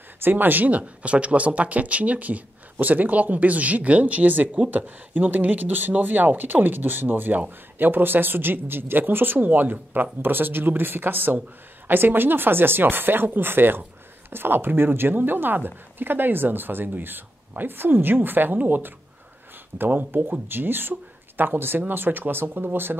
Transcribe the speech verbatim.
Você imagina que a sua articulação está quietinha aqui. Você vem, coloca um peso gigante e executa e não tem líquido sinovial. O que é o líquido sinovial? É o processo de, de... é como se fosse um óleo, um processo de lubrificação. Aí você imagina fazer assim, ó, ferro com ferro. Aí você fala, ah, o primeiro dia não deu nada. Fica dez anos fazendo isso. Vai fundir um ferro no outro. Então é um pouco disso que está acontecendo na sua articulação quando você não